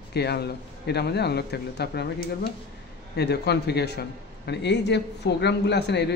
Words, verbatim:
কে unlock, এটা আমাদের unlock থাকলো। তারপরে আমরা কী করবো, এই যে কনফিগারেশন, মানে এই যে প্রোগ্রামগুলো আছে না